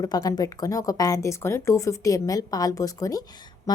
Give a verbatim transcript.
ఇప్పుడు పక్కన పెట్టుకొని ఒక ప్యాన్ తీసుకొని టూ ఫిఫ్టీ ఎంఎల్ పాలు పోసుకొని